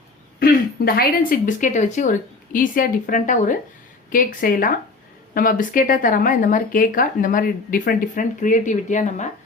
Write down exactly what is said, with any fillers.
இந்த height and seek பிஸ்கெட்டை வச்சு ஒரு ஈஸியாக டிஃப்ரெண்ட்டாக ஒரு கேக் செய்யலாம். நம்ம பிஸ்கெட்டாக தராமல் இந்த மாதிரி கேக்காக இந்த மாதிரி டிஃப்ரெண்ட் டிஃப்ரெண்ட் க்ரியேட்டிவிட்டியாக நம்ம